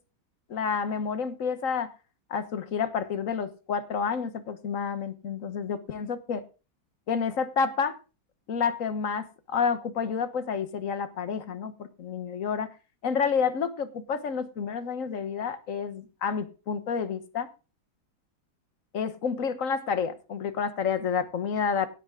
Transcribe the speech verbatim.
la memoria empieza a surgir a partir de los cuatro años aproximadamente. Entonces yo pienso que, que en esa etapa la que más uh, ocupa ayuda, pues ahí sería la pareja, ¿no? Porque el niño llora. En realidad lo que ocupas en los primeros años de vida es, a mi punto de vista, es cumplir con las tareas, cumplir con las tareas de dar comida, dar